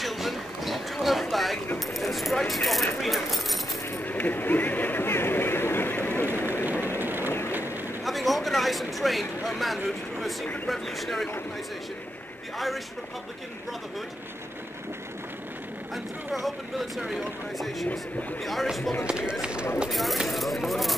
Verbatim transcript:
children to her flag and strikes for her freedom. Having organised and trained her manhood through her secret revolutionary organisation, the Irish Republican Brotherhood, and through her open military organisations, the Irish Volunteers, and the Irish Citizens' Army.